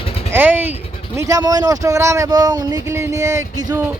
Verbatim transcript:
এই মিঠামইন অষ্টগ্রাম এবং নিকলি নিয়ে কিছু